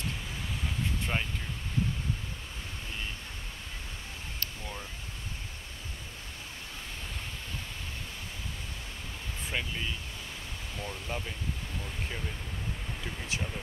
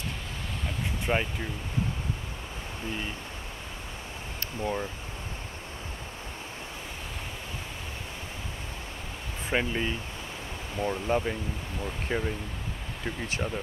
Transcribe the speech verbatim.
I've tried to be more friendly, more loving, more caring to each other.